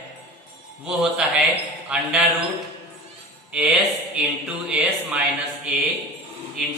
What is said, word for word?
वो होता है under root S into S minus ए